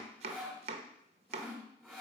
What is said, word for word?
(no speech)